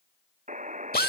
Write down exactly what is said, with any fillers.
(no speech)